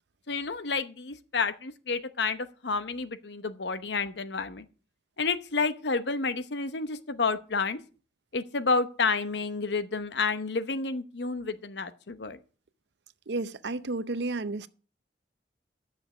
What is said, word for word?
So, you know, like these patterns create a kind of harmony between the body and the environment. And it's like herbal medicine isn't just about plants, it's about timing, rhythm, and living in tune with the natural world. Yes, I totally understand